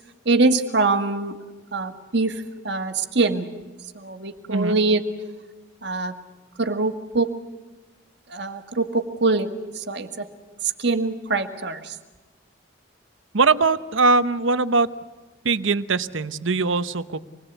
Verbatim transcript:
It is from uh, beef uh, skin, so we call Mm-hmm. it uh, kerupuk uh, kerupuk kulit. So it's a skin crackers. What about um what about pig intestines? Do you also cook